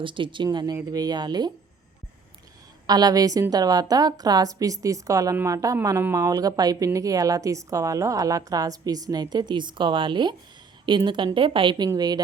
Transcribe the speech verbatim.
Stitching అనేది వేయాలి. అలా వేసిన తర్వాత క్రాస్ పీస్ తీసుకోవాలన్నమాట. మనం మామూలుగా పైపింగ్కి ఎలా తీసుకోవాలో అలా క్రాస్ పీస్ని అయితే తీసుకోవాలి. ఎందుకంటే పైపింగ్ వేయడానికి